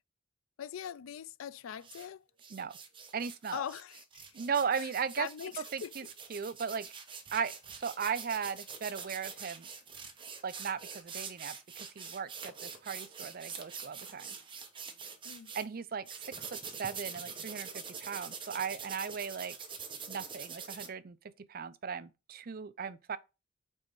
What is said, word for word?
Was he at least attractive? No. And he smelled. Oh. No, I mean, I guess people think he's cute, but like, I, so I had been aware of him, like, not because of dating apps, because he works at this party store that I go to all the time. And he's like six foot seven and like three hundred fifty pounds. So I, and I weigh like nothing, like one hundred fifty pounds, but I'm two, I'm five,